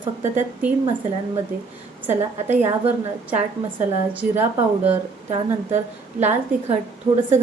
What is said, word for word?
फक्त त्या तीन मसाल्यांमध्ये. चला आता यावरनं चाट मसाला, जिरा पावडर, त्यानंतर लाल तिखट, थोडंसं